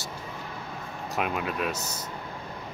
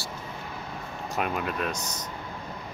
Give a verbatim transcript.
climb under this